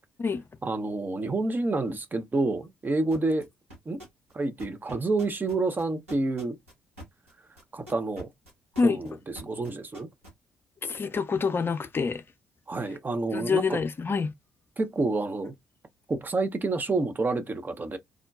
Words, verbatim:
はい。あの、日本人なんですけど、英語で、ん書いている和尾石黒さんっていう方のはい。本です。ご存知です？聞いたことがなくて、はい。あの、存じ上なんかげないですね。はい。結構、あの、国際的な賞も取られている方で、